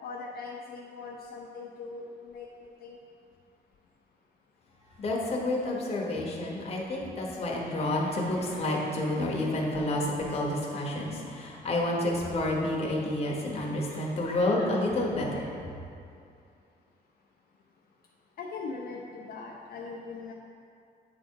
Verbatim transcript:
All the times he wants something to make me think. That's a great observation. I think that's why I'm drawn to books like Dune or even philosophical discussions. I want to explore big ideas and understand the world a little better. I can relate to that. I've been